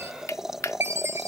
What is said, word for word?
(no speech)